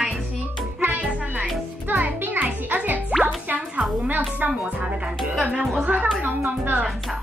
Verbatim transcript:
奶昔，奶加上奶昔，对，冰奶昔，而且超香草，我没有吃到抹茶的感觉，对，没有抹茶，我喝到浓浓的香草。